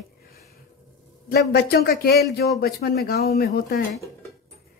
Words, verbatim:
मतलब बच्चों का खेल जो बचपन में गाँव में होता है